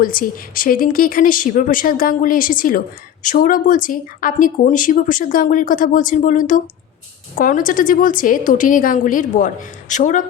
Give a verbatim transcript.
বলছি সেদিন কি এখানে শিবপ্রসাদ গাঙ্গুলি এসেছিল? সৌরভ বলছি আপনি কোন শিবপ্রসাদ গাঙ্গুলির কথা বলছেন বলুন তো? কর্ণ চ্যাটার্জি বলছে তটিনী গাঙ্গুলির বর। সৌরভ